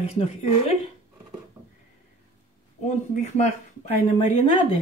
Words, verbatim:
Noch Öl und ich mache eine Marinade.